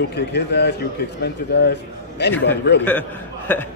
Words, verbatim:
You'll kick his ass, you'll kick Spencer's ass, anybody really.